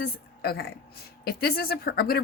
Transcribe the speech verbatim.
is, okay, if this is a, per, I'm going to